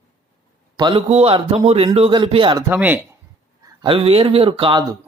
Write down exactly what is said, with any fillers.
పలుకు అర్థము రెండూ కలిపి అర్థమే, అవి వేరు వేరు కాదు.